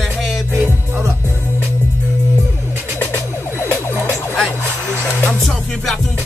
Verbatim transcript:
habit. Hold up. Hey, I'm talking about them